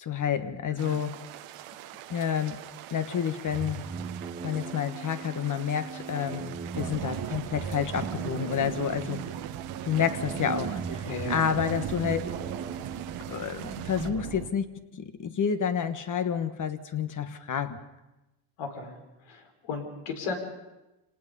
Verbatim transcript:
zu halten. Also, ähm, natürlich, wenn man jetzt mal 'n Tag hat und man merkt, ähm, wir sind da komplett falsch abgebogen oder so, also, du merkst das ja auch. Okay. Aber dass du halt, äh, versuchst jetzt nicht jede deiner Entscheidungen quasi zu hinterfragen. Okay. Und gibt's denn